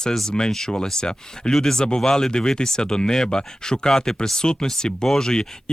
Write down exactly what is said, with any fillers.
це зменшувалося. Люди забували дивитися до неба, шукати присутності Божої